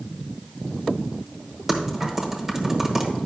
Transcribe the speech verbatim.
(no speech)